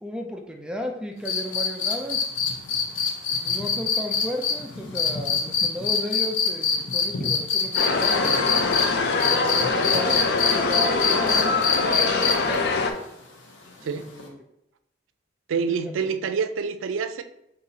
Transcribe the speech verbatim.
hubo oportunidad, sí cayeron varias naves, no son tan fuertes, o sea, los soldados de ellos eh, son los que van a hacer los sí. ¿Te, te listarías, te listarías